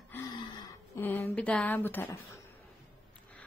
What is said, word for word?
Bir de bu taraf.